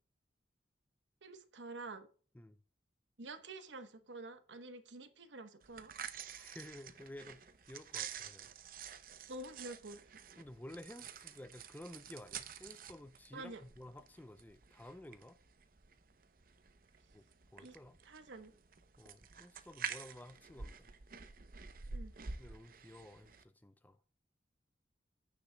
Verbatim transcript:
햄스터랑 음. 미어캣이랑 섞거나 아니면 기니피그랑 섞거나. 그, 그 약간 귀여울 것 같아. 너무 귀여울 것 같아. 근데 원래 햄스터도 약간 그런 느낌 아니야? 햄스터도 아니야. 쥐랑 뭐랑 합친 거지. 다람쥐인가? 뭐, 뭐였더라? 비슷하지 않. 어, 햄스터도 뭐랑 뭐 합친 겁니다. 응. 근데 너무 귀여워, 햄스터 진짜.